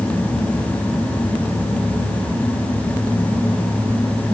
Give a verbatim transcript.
(no speech)